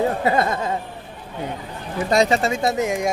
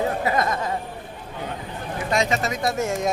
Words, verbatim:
Yung tayo sa tabi-tabi.